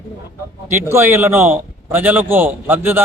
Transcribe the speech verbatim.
టిడ్కో ఇళ్లను ప్రజలకు లబ్ధిదారు